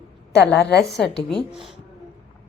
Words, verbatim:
त्याला रेस्टसाठी मी